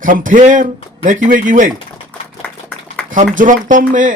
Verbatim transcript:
Compare, na kiwe kiwe. Kam jurang tam ne